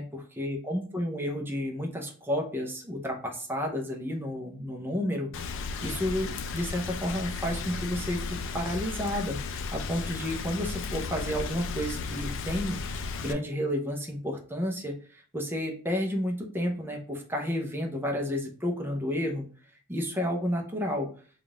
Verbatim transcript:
porque como foi um erro de muitas cópias ultrapassadas ali no no número, isso de certa forma faz com que você fique paralisada, a ponto de quando você for fazer alguma coisa que tem grande relevância e importância, você perde muito tempo, né, por ficar revendo várias vezes e procurando o erro, e isso é algo natural.